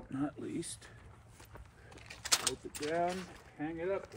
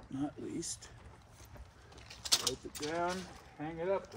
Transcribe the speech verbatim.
not least, wipe it down, hang it up.